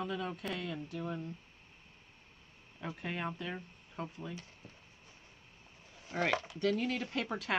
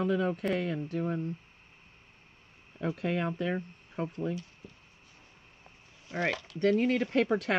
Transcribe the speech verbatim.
sounding okay and doing okay out there, hopefully. Alright, then you need a paper towel.